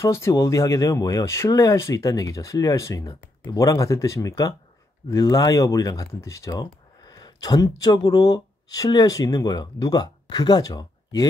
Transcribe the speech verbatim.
trustworthy 하게 되면 뭐예요? 신뢰할 수 있다는 얘기죠. 신뢰할 수 있는. 뭐랑 같은 뜻입니까? reliable이랑 같은 뜻이죠. 전적으로 신뢰할 수 있는 거예요. 누가? 그가죠.